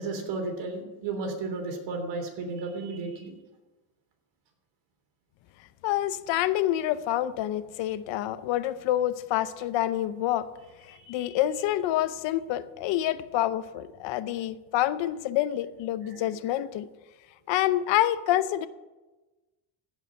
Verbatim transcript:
as a storytelling, you must you know respond by speeding up immediately. Uh, standing near a fountain, it said, uh, water flows faster than you walk. The insult was simple yet powerful. Uh, the fountain suddenly looked judgmental, and I considered